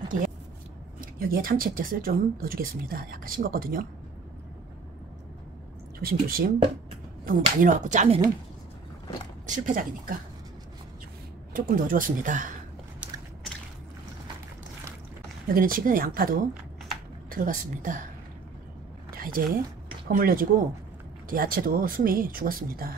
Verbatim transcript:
여기에, 여기에 참치 액젓을 좀 넣어주겠습니다. 약간 싱겁거든요. 조심조심. 너무 많이 넣어갖고 짜면은 실패작이니까 조금 넣어주었습니다. 여기는 지금 양파도 들어갔습니다. 자, 이제 버물려지고 이제 야채도 숨이 죽었습니다.